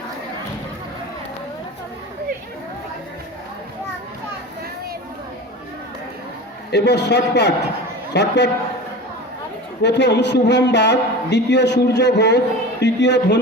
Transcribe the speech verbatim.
এবার shot put shot put প্রথম Shubham bug, দ্বিতীয় সূর্য ঘোষ, তৃতীয় ধনী